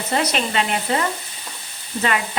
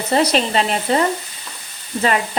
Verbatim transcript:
शेंगदाण्याचं जाड